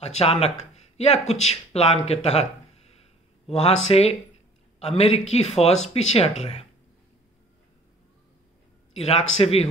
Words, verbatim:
अचानक या कुछ प्लान के तहत वहाँ से अमेरिकी फौज पीछे हट रहे हैं। इराक से भी